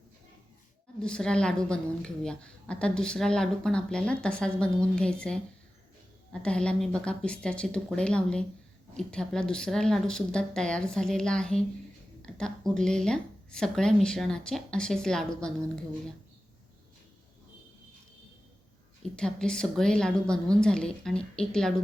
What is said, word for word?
दुसरा लाडू बनवून घेऊया. आता दुसरा लाडू पण आपल्याला तसाच बनवून घ्यायचा आहे. आता ह्याला मी बघा पिस्त्याचे तुकडे लावले. इथे आपला दुसरा लाडूसुद्धा तयार झालेला आहे. आता उरलेल्या सगळ्या मिश्रणाचे असेच लाडू बनवून घेऊया. इथे आपले सगळे लाडू बनवून झाले आणि एक लाडू